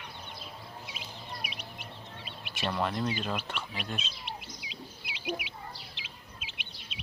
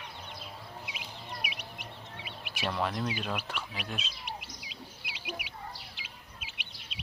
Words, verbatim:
Kemali midir artık nedir?